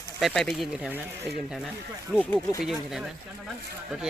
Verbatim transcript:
ไปไปไปยืนอยู่แถวนั้นไปยืนแถวนั้นลูกลูกลูกไปยืนอยู่แถวนั้นโอเค